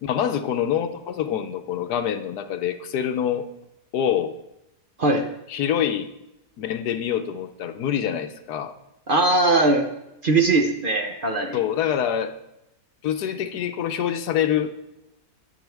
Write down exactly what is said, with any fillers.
まあ、まずこのノートパソコンのこの画面の中で Excel のをはい。広い面で見ようと思ったら無理じゃないですか。ああ、厳しいですね、かなり。そう、だから物理的にこの表示される